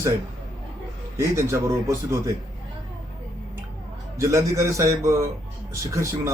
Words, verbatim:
साहेब हेही त्यांच्याबरोबर उपस्थित होते. जिल्हाधिकारी साहेब शिखर शिंगणापूर